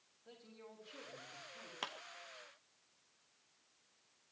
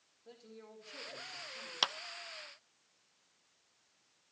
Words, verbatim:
thirteen-year-old children.